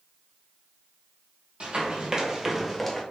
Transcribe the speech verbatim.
(no speech)